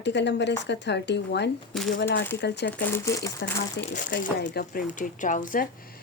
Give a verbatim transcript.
Article number है इसका thirty one. ये वाला आर्टिकल चेक कर लीजिए, इस तरह से इसका ये आएगा प्रिंटेड ट्राउज़र।